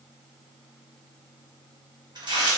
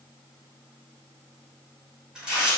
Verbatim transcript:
(no speech)